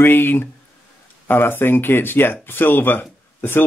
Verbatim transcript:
green, and I think it's, yeah, silver. The silver